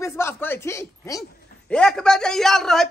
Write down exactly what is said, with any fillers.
विश्वास करे छी हैं एक बजे यार रहे